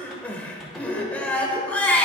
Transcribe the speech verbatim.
(no speech)